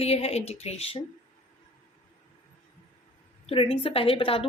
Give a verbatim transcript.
ये है इंटीग्रेशन। तो रीडिंग से पहले ही बता दूं